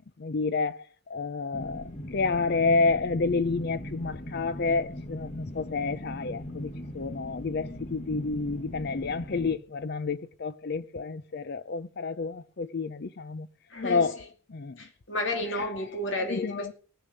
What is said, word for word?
come dire, ehm, creare, ehm, delle linee più marcate. Ci sono non so se sai, ecco, che ci sono diversi tipi di di pennelli. Anche lì, guardando i TikTok e le influencer, ho imparato qualcosina, diciamo, Eh però, sì, mhmm magari i nomi pure dei di ques